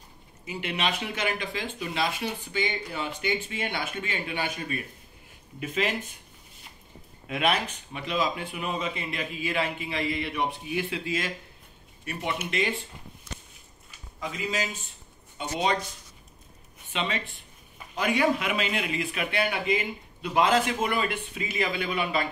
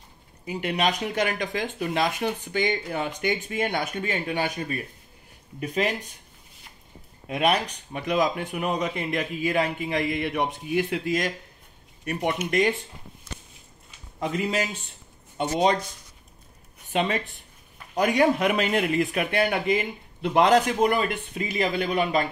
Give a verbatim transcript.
International current affairs, तो national states भी है, नेशनल भी है, इंटरनेशनल भी है। डिफेंस, रैंक्स, मतलब आपने सुना होगा कि इंडिया की ये रैंकिंग आई है या जॉब्स की ये स्थिति है। Important days, agreements, awards, summits, और ये हम हर महीने रिलीज करते हैं। एंड अगेन दोबारा से बोल रहा हूँ, it is freely available on bank